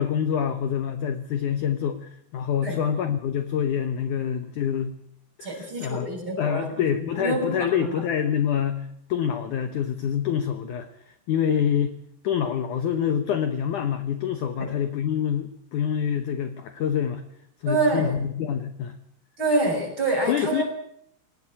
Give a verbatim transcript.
工作啊，或者嘛在之前先做，然后吃完饭以后就做一点那个就减基础的一些活呃对，不太不太累，不太那么动脑的，就是只是动手的，因为动脑老是那个转的比较慢嘛，你动手吧，他就不用不用这个打瞌睡嘛，所以通常是这样的，嗯。对对，哎，他们